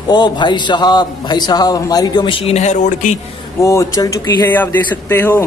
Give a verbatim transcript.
ओ भाई साहब भाई साहब हमारी जो मशीन है रोड की वो चल चुकी है, आप देख सकते हो।